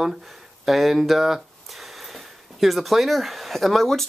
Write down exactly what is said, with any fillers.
And uh, here's the planer and my wood